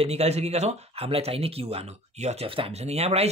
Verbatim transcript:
निकालिसकेका छौँ। हामीलाई चाहिने क्यु वान हो। यो एचएफ त हामीसँग यहाँबाट